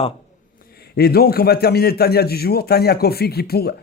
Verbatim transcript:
Et donc, on va terminer Tania du jour. Tania Kofi qui pour